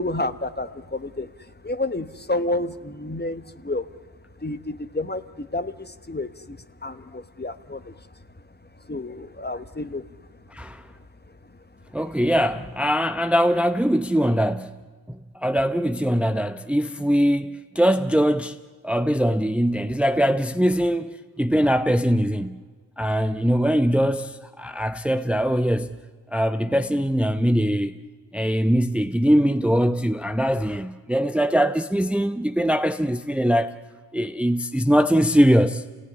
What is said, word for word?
who have that has been committed. Even if someone's meant well, the the, the, dama- the damages still exist and must be acknowledged. So I would say no. Okay, yeah, uh, and I would agree with you on that. I would agree with you on that. That if we just judge uh, based on the intent, it's like we are dismissing the pain that person is in, and you know when you just accept that, oh yes, uh, the person uh, made a a mistake, he didn't mean to hurt you, and that's the end. Then it's like you are dismissing the pain that person is feeling, like i- it's it's nothing serious.